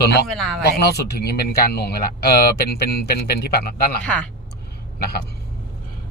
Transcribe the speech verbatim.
ส่วนบล็อกบล็อกนอกสุดถึงยังเป็นการหน่วงเวลาเออเป็นเป็นเป็นเป็นที่ปัดน็อตด้านหลังนะครับ